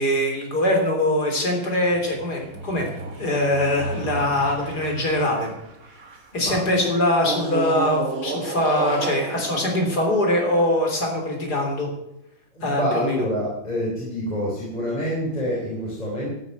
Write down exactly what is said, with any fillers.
E il governo è sempre, cioè com'è, com'è eh, l'opinione generale? È sempre sulla, sulla, sul fa, cioè sono sempre in favore o stanno criticando? Eh, Ma, allora, eh, ti dico, sicuramente in questo momento